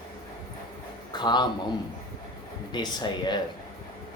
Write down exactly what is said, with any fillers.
காமம், டிசையர்.